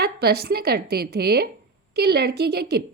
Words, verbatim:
प्रश्न करते थे कि लड़की के कितने